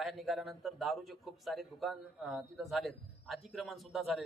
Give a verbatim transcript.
बाहेर निघाल्यानंतर दारूचे खूप सारे दुकान तिथं झालेत, अतिक्रमण सुद्धा झाले.